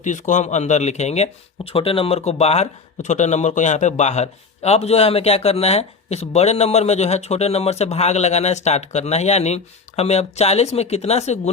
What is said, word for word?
तो इसको हम अंदर लिखेंगे, छोटे नंबर को बाहर, तो छोटे नंबर को यहाँ पे बाहर। अब जो है हमें क्या करना है, इस बड़े नंबर में जो है छोटे नंबर से भाग लगाना स्टार्ट करना है, यानी हमें अब चालीस में कितना से